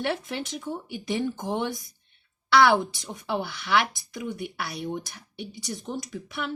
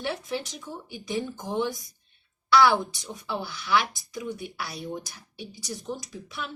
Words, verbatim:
left ventricle, it then goes out of our heart through the aorta. It, it is going to be pumped